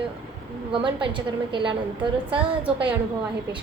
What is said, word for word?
वमन पंचकर्म केल्यानंतरचा जो काही अनुभव आहे पेश